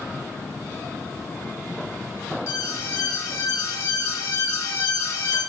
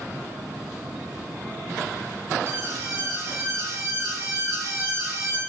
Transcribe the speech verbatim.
(no speech)